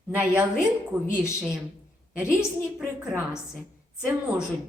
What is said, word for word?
На ялинку вішаємо різні прикраси. Це можуть